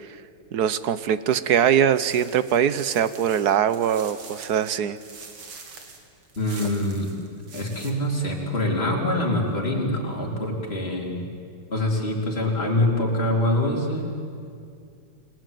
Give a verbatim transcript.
los conflictos que haya así entre países, sea por el agua o cosas así. Mm, es que no sé, por el agua a lo mejor y no, porque, o sea, sí, pues hay hay muy poca agua dulce.